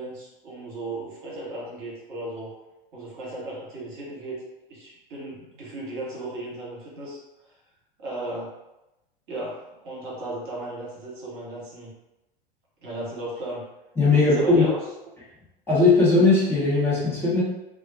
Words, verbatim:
wenn's um so Freizeitarten geht oder so um so Freizeitaktivitäten geht. Ich bin gefühlt die ganze Woche jeden Tag im Fitness. Äh, ja, und habe da, da meine ganzen Sätze und meinen ganzen, meinen ganzen Laufplan. Ja, Wie mega sieht's da bei dir cool. aus? Also ich persönlich gehe regelmäßig ins Fitness.